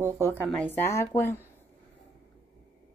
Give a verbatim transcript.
Vou colocar mais água.